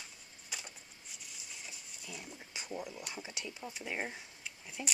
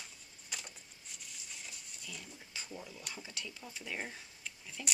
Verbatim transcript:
And we're going to pour a little hunk of tape off of there. I think